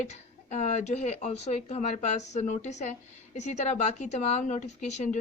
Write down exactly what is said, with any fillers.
जो है ऑल्सो एक हमारे पास नोटिस है। इसी तरह बाकी तमाम नोटिफिकेशन जो